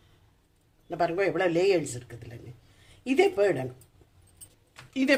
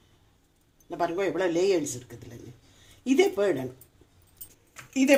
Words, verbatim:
இந்த பாருங்க எவ்வளோ லேயர்ஸ் இருக்குதுல்லன்னு. இதே போயிடணும். இதே